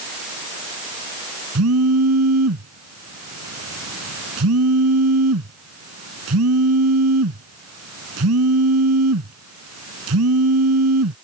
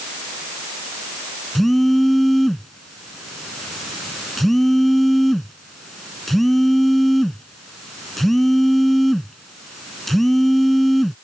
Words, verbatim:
(no speech)